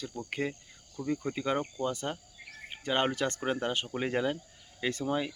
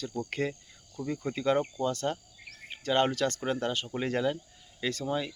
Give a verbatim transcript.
চাষের পক্ষে খুবই ক্ষতিকারক কুয়াশা। যারা আলু চাষ করেন তারা সকলেই জানেন এই সময়